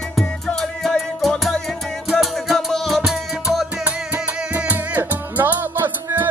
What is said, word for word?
ना बसने